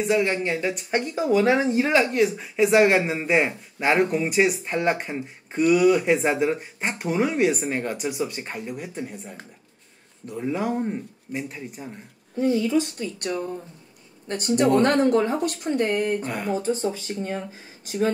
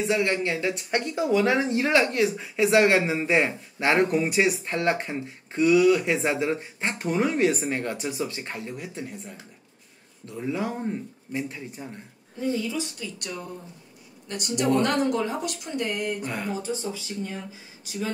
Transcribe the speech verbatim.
회사를 간 게 아니라 자기가 원하는 일을 하기 위해서 회사를 갔는데 나를 공채에서 탈락한 그 회사들은 다 돈을 위해서 내가 어쩔 수 없이 가려고 했던 회사입니다. 놀라운 멘탈이지 않아요? 근데 이럴 수도 있죠. 나 진짜 뭐, 원하는 걸 하고 싶은데 뭐 어쩔 수 없이 그냥 주변